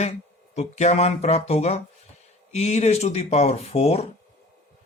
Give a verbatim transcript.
तो क्या मान प्राप्त होगा, e raise to the power four